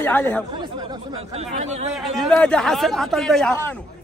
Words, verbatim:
عليها. لماذا حسن أعطى البيعة؟